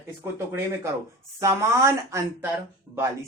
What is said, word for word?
इसको टुकड़े में करो, समान अंतर वाली